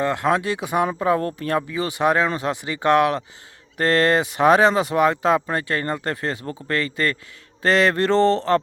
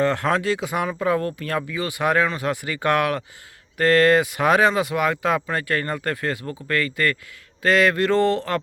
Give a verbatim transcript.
ਹਾਂਜੀ ਕਿਸਾਨ ਭਰਾਵੋ ਪੰਜਾਬੀਓ ਸਾਰਿਆਂ ਨੂੰ ਸਤਿ ਸ੍ਰੀ ਅਕਾਲ ਤੇ ਸਾਰਿਆਂ ਦਾ ਸਵਾਗਤ ਹੈ ਆਪਣੇ ਚੈਨਲ ਤੇ ਫੇਸਬੁੱਕ ਪੇਜ ਤੇ ਤੇ ਵੀਰੋ